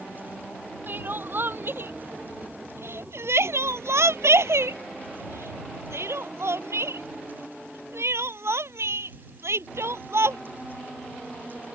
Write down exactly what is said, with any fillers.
They don't love me. They don't love me. They don't love me. They don't love me. They don't love me.